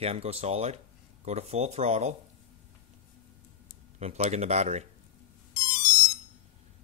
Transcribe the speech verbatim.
Cam go solid. Go to full throttle. And plug in the battery.